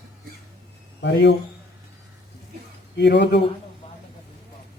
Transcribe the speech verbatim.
మరియు ఈరోజు